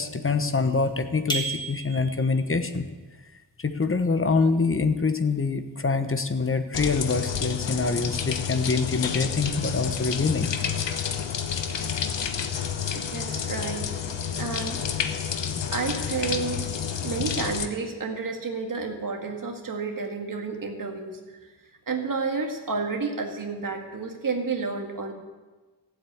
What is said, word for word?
depends on both technical execution and communication. Recruiters are only increasingly trying to stimulate real workplace scenarios, which can be intimidating but also revealing. Yes, right. And I think many candidates underestimate the importance of storytelling during interviews. Employers already assume that tools can be learned on